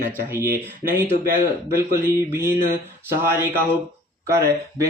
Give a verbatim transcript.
चाहिए, नहीं तो बिल्कुल ही बिन सहारे का होकर